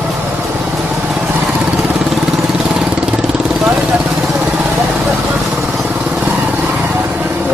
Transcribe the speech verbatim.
(no speech)